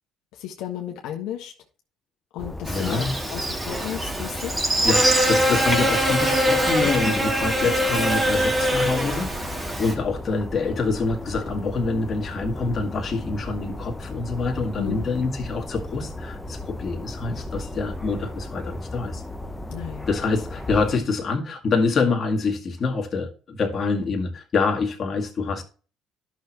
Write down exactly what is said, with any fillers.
Sich dann damit einmischt und das dann Ja. richtig? Ja, das das haben wir auch schon besprochen und und grad jetzt kam er mit der sechs nach Hause und auch der der ältere Sohn hat gesagt, am Wochenende, wenn ich heimkomme, dann wasche ich ihm schon den Kopf und so weiter und dann nimmt er ihn sich auch zur Brust. Das Problem ist halt, dass der Montag bis Freitag nicht da ist. Na ja. Das heißt, er hört sich das an und dann ist er immer einsichtig, ne, auf der verbalen Ebene: „Ja, ich weiß, du hast“